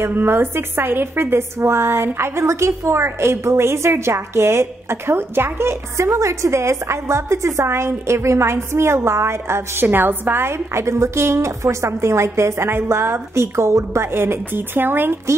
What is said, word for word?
I'm most excited for this one. I've been looking for a blazer jacket, a coat jacket, similar to this. I love the design. It reminds me a lot of Chanel's vibe. I've been looking for something like this, and I love the gold button detailing. These